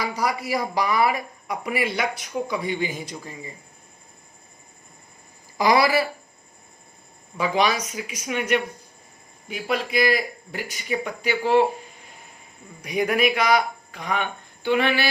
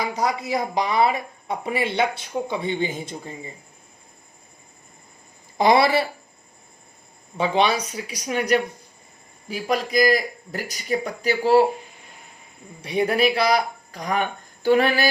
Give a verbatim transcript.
था कि यह बाण अपने लक्ष्य को कभी भी नहीं चूकेंगे। और भगवान श्री कृष्ण ने जब पीपल के वृक्ष के पत्ते को भेदने का कहा तो उन्होंने